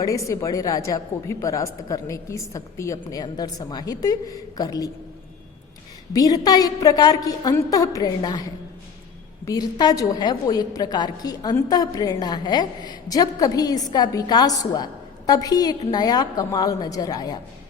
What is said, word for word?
बड़े से बड़े राजा को भी परास्त करने की शक्ति अपने अंदर समाहित कर ली। वीरता एक प्रकार की अंतः प्रेरणा है। वीरता जो है वो एक प्रकार की अंतः प्रेरणा है। जब कभी इसका विकास हुआ तभी एक नया कमाल नजर आया।